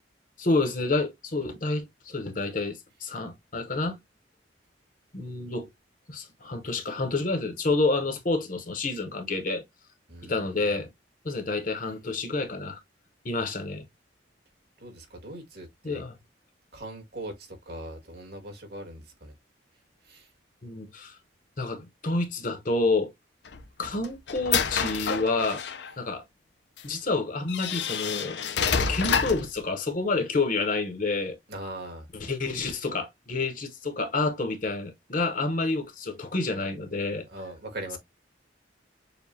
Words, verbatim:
そうですね。だい、そう、だい、そうですね。大体三あれかな。うんろ半年か、半年ぐらいです。ちょうどあのスポーツのそのシーズン関係でういたのん。で、そうですね。大体半年ぐらいかな。いましたね。どうですか、ドイツっで、て観光地とかどんな場所があるんですかね？うん、なんかドイツだと観光地は、なんか実は僕あんまりその建造物とかそこまで興味がないので、あ芸術とか芸術とかアートみたいなのがあんまり僕ちょっと得意じゃないので、ーあー、わかります。